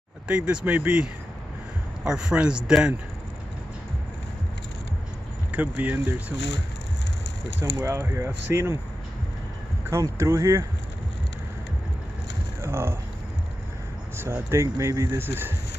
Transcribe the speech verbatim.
I think this may be our friend's den. Could be in there somewhere, or somewhere out here. I've seen him come through here. Uh, so I think maybe this is